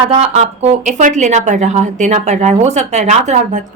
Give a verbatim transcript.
ज़्यादा आपको एफर्ट लेना पड़ रहा देना पड़ रहा है, हो सकता है रात रात भर